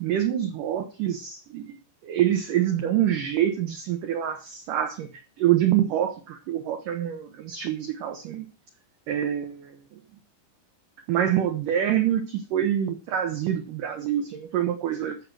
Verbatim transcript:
mesmo os rocks, eles, eles dão um jeito de se entrelaçar, assim. Eu digo rock porque o rock é um, é um estilo musical, assim, é, mais moderno que foi trazido para o Brasil, assim, não foi uma coisa